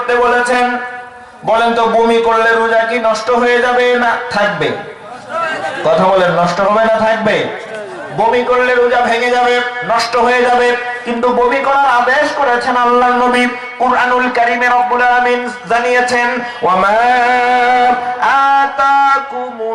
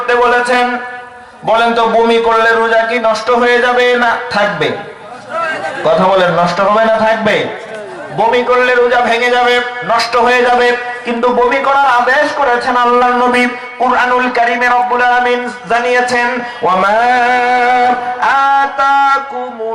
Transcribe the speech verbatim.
করতে বলেছেন। বলেন তো বমি করলে রোজা কি নষ্ট হয়ে যাবে না থাকবে? কথা বলেন, নষ্ট হবে না থাকবে? বমি করলে রোজা ভেঙে যাবে, নষ্ট হয়ে যাবে, কিন্তু বমি করার আদেশ করেছেন আল্লাহর নবী। কুরআনুল কারীমে রব্বুল আলামিন জানিয়েছেন, ওয়া মা আতাকুম